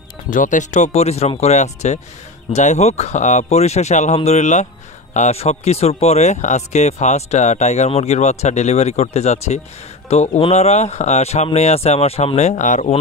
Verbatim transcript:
যথেষ্ট পরিশ্রম করে আসছে। যাই হোক, পরিশেষে আলহামদুলিল্লাহ সব কিছুর পরে আজকে ফার্স্ট টাইগার মুরগির বাচ্চা ডেলিভারি করতে যাচ্ছি। তো ওনারা সামনে আছে আমার সামনে, আর